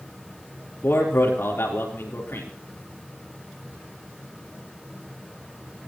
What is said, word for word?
Board protocol about welcoming to a prank.